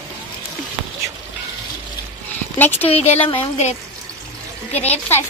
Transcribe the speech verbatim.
next వీడియోలో మేము grape grapes